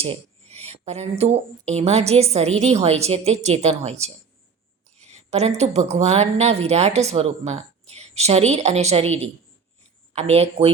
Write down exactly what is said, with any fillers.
છે, પરંતુ એમાં જે શરીરી હોય છે તે ચેતન હોય છે. પરંતુ ભગવાનના વિરાટ સ્વરૂપમાં શરીર અને શરીરી આ બે કોઈ